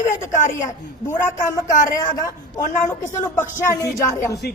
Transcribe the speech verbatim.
ਅਧਿਕਾਰੀ ਹੈ ਬੁਰਾ ਕੰਮ ਕਰ ਰਿਹਾ ਹੈਗਾ, ਉਹਨਾਂ ਨੂੰ ਕਿਸੇ ਨੂੰ ਬਖਸ਼ਿਆ ਨਹੀਂ ਜਾ ਰਿਹਾ।